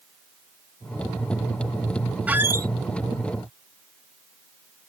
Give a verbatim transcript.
(no speech)